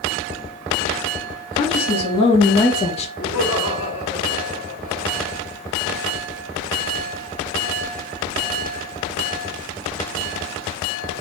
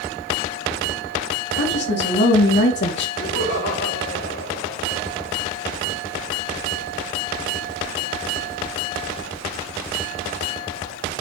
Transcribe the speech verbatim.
Consciousness alone unites us.